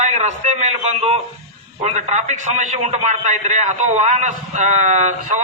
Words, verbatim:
ರಸ್ತೆ ಮೇಲೆ ಬಂದು ಒಂದು ಟ್ರಾಫಿಕ್ ಸಮಸ್ಯೆ ಉಂಟು ಮಾಡ್ತಾ ಇದ್ರೆ ಅಥವಾ ವಾಹನ